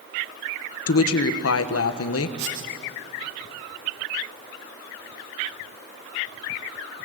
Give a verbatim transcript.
To which he replied laughingly,